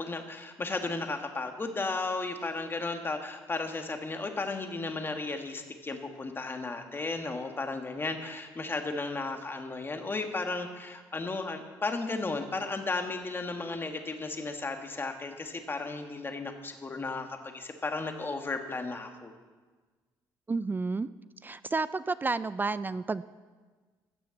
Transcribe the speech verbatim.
'Wag na masyado na nakakapagod daw, yung parang gano'n. Ta parang sinasabi niya, "Uy, parang hindi naman na realistic 'yang pupuntahan natin." Oo, parang ganyan. Masyado lang nakakaano 'yan. "Uy, parang ano, ah" parang gano'n. Parang ang dami nila ng mga negative na sinasabi sa akin kasi parang hindi na rin ako siguro nakakapag-isip, parang nag-o-overplan na ako. Mhm. Sa pagpaplano ba ng